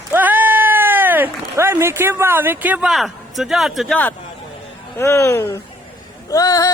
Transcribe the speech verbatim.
เฮ้ยเฮ้ยมีคลิปว่ะมีคลิปว่ะสุดยอดสุดยอดเออเออ